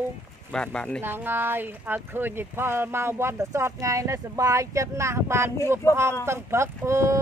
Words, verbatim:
bạn bạn đi nàng ơi khơi nhịp mau vót sọt ngay nó sờ bài chân na bàn chuột ông tăng phật